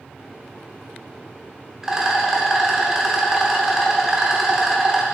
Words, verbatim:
(no speech)